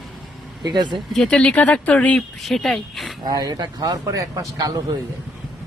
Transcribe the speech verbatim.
ঠিক আছে, যেটা লেখা থাকতো রিপ সেটাই। হ্যাঁ, এটা খাওয়ার পরে এক পাশ কালো হয়ে যায়।